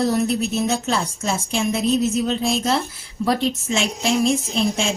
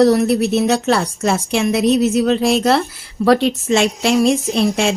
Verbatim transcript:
only within the class class के अंदर ही visible रहेगा, but its lifetime is entire